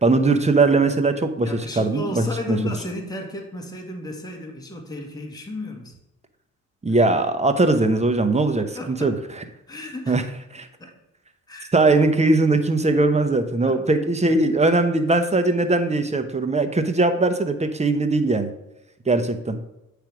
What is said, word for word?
Bana dürtülerle mesela çok başa Yani şimdi çıkardım. Başa çıkmaya olsaydım da çalıştım. seni terk etmeseydim deseydim hiç o tehlikeyi düşünmüyor musun? Ya atarız denize hocam, ne olacak, sıkıntı yok. Sahilin kıyısında kimse görmez zaten. O pek şey değil. Önemli değil. Ben sadece neden diye şey yapıyorum. Ya kötü cevap verse de pek şeyimde değil yani. Gerçekten.